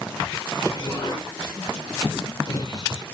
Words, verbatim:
(no speech)